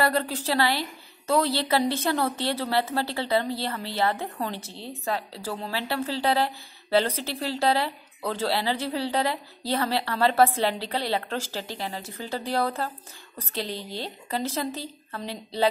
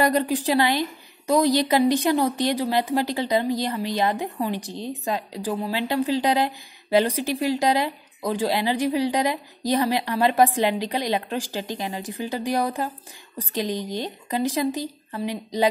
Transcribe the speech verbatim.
अगर क्वेश्चन आए तो ये कंडीशन होती है, जो मैथमेटिकल टर्म ये हमें याद होनी चाहिए। जो मोमेंटम फिल्टर है, वेलोसिटी फिल्टर है और जो एनर्जी फिल्टर है, ये हमें हमारे पास सिलेंड्रिकल इलेक्ट्रोस्टैटिक एनर्जी फिल्टर दिया हुआ था, उसके लिए ये कंडीशन थी। हमने